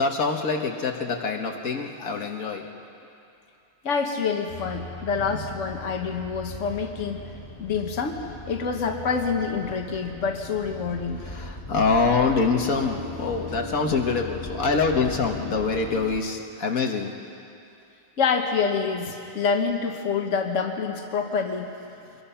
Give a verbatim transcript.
That sounds like exactly the kind of thing I would enjoy. Yeah, it's really fun. The last one I did was for making dim sum. It was surprisingly intricate but so rewarding. Oh, dim sum. Oh, that sounds incredible. So I love dim sum. The variety of is amazing. Yeah, it really is. Learning to fold the dumplings properly